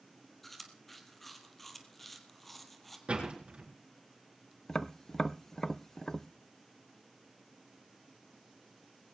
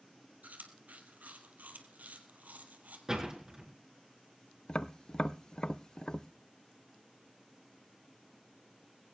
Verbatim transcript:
(no speech)